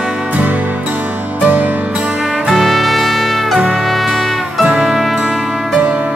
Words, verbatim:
(no speech)